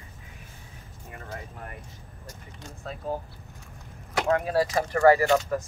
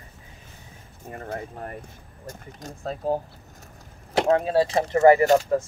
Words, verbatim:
I'm gonna ride my electric unicycle, or I'm gonna attempt to ride it up this